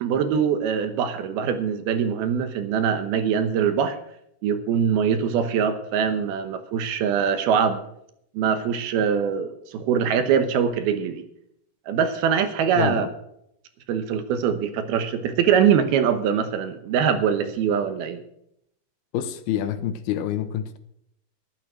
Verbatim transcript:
برضه آآ البحر، البحر بالنسبة لي مهم في إن أنا أمّا آجي أنزل البحر يكون مَيّته صافية فاهم، ما فيهوش شُعَب، ما فيهوش صخور، الحاجات اللي هي بتشوِّك الرجل دي. بس فأنا عايز حاجة فاهمك. في ال في القصص دي، فترش تفتكر أنهي مكان أفضل مثلًا دهب والّا سيوة والّا إيه؟ بُص، في أماكن كتير أوي ممكن ت